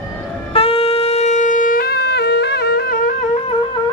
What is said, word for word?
(no speech)